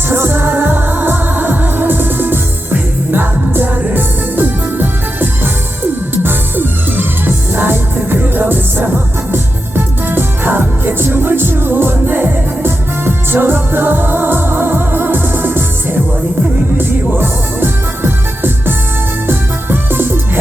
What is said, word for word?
첫사랑은 남자를 나이트클럽에서 함께 춤을 추었네. 철없던 세월이 그리워